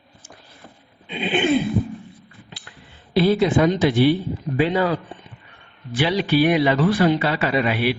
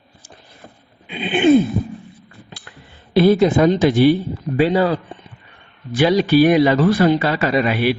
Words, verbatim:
एक संत जी बिना जल किए लघु शंका कर रहे